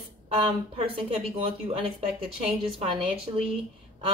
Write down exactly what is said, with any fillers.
um, person could be going through unexpected changes financially.